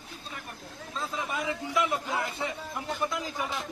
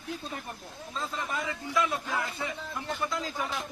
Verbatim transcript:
कोথায় করবো? हमारा सारा बाहर गुंडा लोग है, हमको पता नहीं चल रहा।